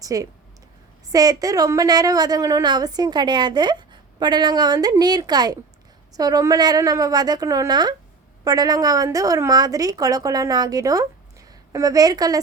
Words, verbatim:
சேர்த்து ரொம்ப நேரம் வதங்கணும்னு அவசியம் கிடையாது. புடலங்காய் வந்து நீர்க்காய். ஸோ ரொம்ப நேரம் நம்ம வதக்கணுன்னா புடலங்காய் வந்து ஒரு மாதிரி கொல கொலன்னு ஆகிடும். நம்ம வேர்க்கடலை